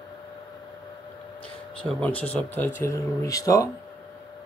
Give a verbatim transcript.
So once it's updated, it'll restart.